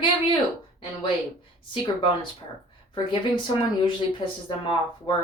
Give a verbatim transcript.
forgive you, and wave. Secret bonus perk. Forgiving someone usually pisses them off worse.